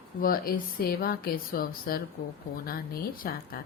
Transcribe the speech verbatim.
वह इस सेवा के सुअवसर को खोना नहीं चाहता